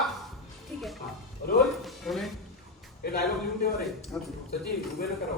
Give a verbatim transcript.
ठीक है. रोल तुम्ही हे डायलॉग लिहून ठेवा रे. सचिन उभे करावं.